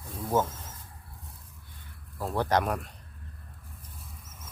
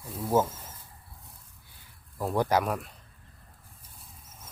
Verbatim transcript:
บ่วงของบ่ต่ำครับ